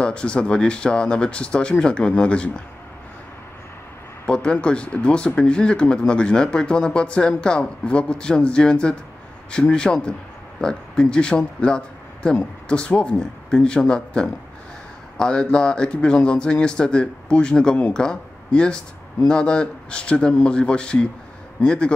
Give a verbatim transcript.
trzysta dwadzieścia, nawet trzysta osiemdziesiąt kilometrów na godzinę. Pod prędkość dwieście pięćdziesiąt kilometrów na godzinę projektowana była C M K w roku tysiąc dziewięćset siedemdziesiątym, tak? pięćdziesiąt lat temu, dosłownie pięćdziesiąt lat temu. Ale dla ekipy rządzącej niestety późny Gomułka jest nadal szczytem możliwości nie tylko